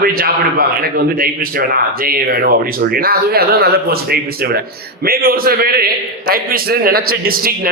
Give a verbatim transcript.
போய் சாப்பிடுப்பாங்க, எனக்கு வந்து டைபிஸ்ட் வேணாம் ஜேஏ வேணும் அப்படின்னு சொல்லிட்டு. அதுவே அதுவும் நல்ல போஸ்ட் டைபிஸ்ட்டை விட. மேபி ஒரு சில பேர் டைபிஸ்ட் நினைச்ச டிஸ்ட்ரிக்ட்